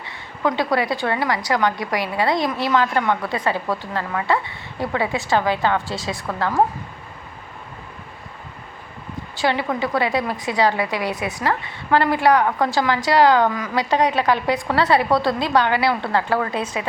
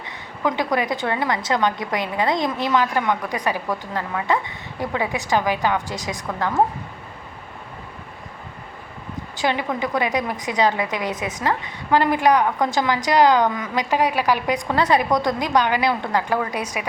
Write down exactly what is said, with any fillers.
పుంటి కూర అయితే చూడండి మంచిగా మగ్గిపోయింది కదా, ఈ ఈ మాత్రం మగ్గితే సరిపోతుందన్నమాట. ఇప్పుడైతే స్టవ్ అయితే ఆఫ్ చేసేసుకుందాము. చూడండి పుంటి కూర అయితే మిక్సీ జార్లో అయితే వేసేసిన. మనం ఇట్లా కొంచెం మంచిగా మెత్తగా ఇట్లా కలిపేసుకున్నా సరిపోతుంది, బాగానే ఉంటుంది. అట్లా కూడా టేస్ట్ అయితే